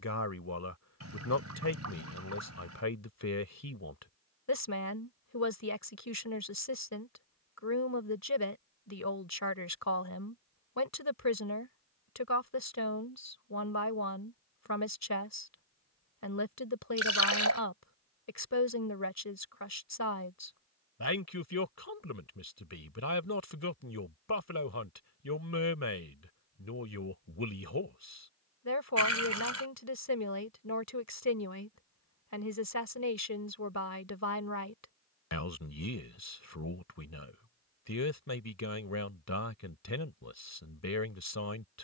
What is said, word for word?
Ghariwala would not take me unless I paid the fare he wanted. This man, who was the executioner's assistant, groom of the gibbet, the old charters call him, went to the prisoner, took off the stones, one by one, from his chest, and lifted the plate of iron up, exposing the wretch's crushed sides. Thank you for your compliment, Mister B, but I have not forgotten your buffalo hunt, your mermaid, nor your woolly horse. Therefore he had nothing to dissimulate nor to extenuate, and his assassinations were by divine right. A thousand years, for aught we know. The earth may be going round dark and tenantless, and bearing the sign